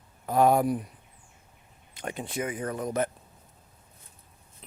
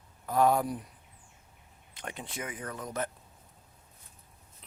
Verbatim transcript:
Um, I can show you here a little bit.